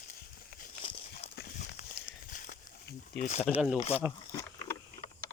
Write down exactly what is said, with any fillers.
Dito talagang lupa.